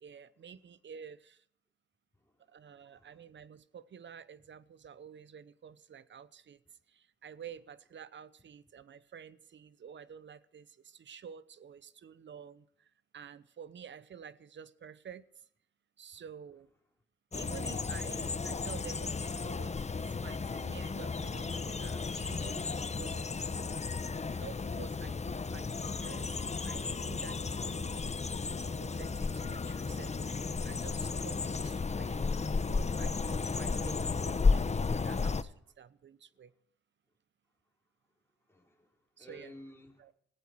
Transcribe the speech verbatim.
Yeah, maybe if uh, I mean, my most popular examples are always when it comes to like outfits. I wear a particular outfit, and my friend says, "Oh, I don't like this. It's too short or it's too long." And for me, I feel like it's just perfect. So even if I I tell them it's it's fine for me, I know I'm okay with it. I will still wear it not because I don't like the dress, but I think that is let it to the true sense of it. I just want to wear it. If I don't if I don't know that outfit that I'm going to wear. So yeah.